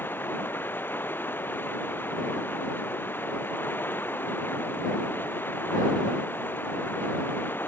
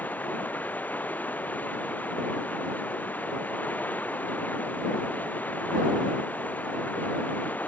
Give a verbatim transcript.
(no speech)